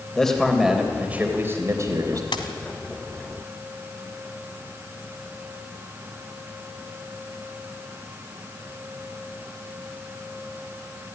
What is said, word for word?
This format can cheaply see materials.